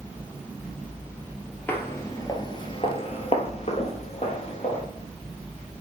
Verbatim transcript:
(no speech)